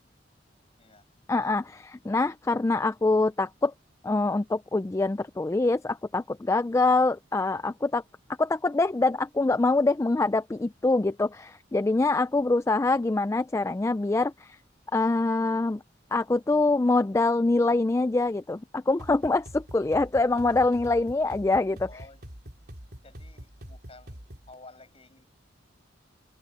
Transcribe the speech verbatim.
Heeh. Nah, karena aku takut, eee, untuk ujian tertulis, aku takut gagal, eee, aku tak aku takut deh dan aku nggak mau deh menghadapi itu gitu. Jadinya aku berusaha gimana caranya biar, eee, aku tuh modal nilai ini aja gitu. Aku mau masuk kuliah tuh emang modal nilai ini aja gitu. Oh, jadi bukan awal lagi ingin